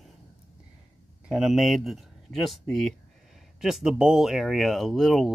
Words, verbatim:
kind of made just the just the bowl area a little